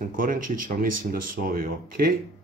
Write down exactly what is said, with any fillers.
korenčić, ali mislim da su ovi ok.